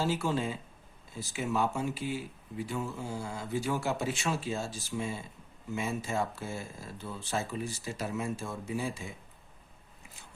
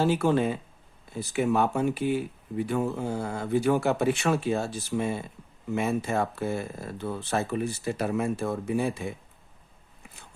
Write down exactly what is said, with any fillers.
वैज्ञानिकों ने इसके मापन की विधियों विधियों का परीक्षण किया, जिसमें मैन थे आपके जो साइकोलॉजिस्ट थे, टरमैन थे और बिने थे।